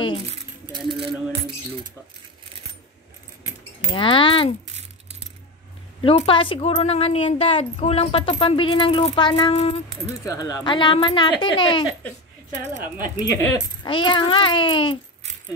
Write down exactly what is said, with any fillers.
Ano lang naman ang lupa. Yan. Lupa siguro ng ano yan, Dad. Kulang pa to pambili ng lupa ng ano, sa halaman, alaman natin eh. Sa halaman. Ayan nga eh.